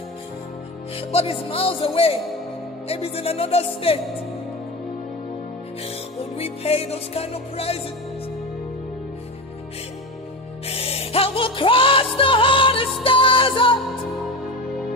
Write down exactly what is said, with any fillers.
but it's miles away. Maybe it's in another state. Would we pay those kind of prices? I will cross the hardest desert.